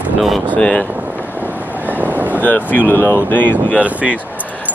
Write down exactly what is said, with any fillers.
You know what I'm saying? We got a few little old things we gotta fix.